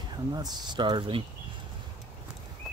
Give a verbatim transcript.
I'm not starving.